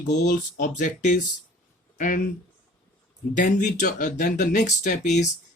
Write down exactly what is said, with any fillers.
goals, objectives, and then we uh, then the next step is